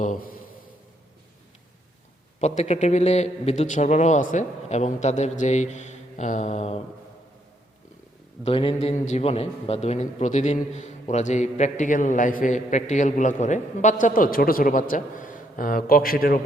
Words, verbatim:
প্রত্যেকটা টেবিলে বিদ্যুৎ সরবরাহ আছে এবং তাদের যেই দৈনন্দিন জীবনে বা দৈনিক প্রতিদিন ওরা যেই প্র্যাকটিক্যাল লাইফে প্র্যাকটিক্যালগুলো করে, বাচ্চা তো ছোট ছোট বাচ্চা, ককশিটের